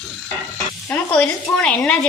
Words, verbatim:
നമുക്ക് ഒരു സ്പൂൺ എണ്ണ